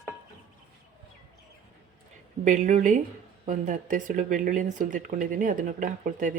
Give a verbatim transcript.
ಬೆಳ್ಳುಳ್ಳಿ ಒಂದು ಹತ್ತು ಎಸಳು ಬೆಳ್ಳುಳ್ಳಿನ ಸುಲಿದಿಟ್ಕೊಂಡಿದ್ದೀನಿ, ಅದನ್ನು ಕೂಡ ಹಾಕ್ಕೊಳ್ತಾ ಇದ್ದೀನಿ.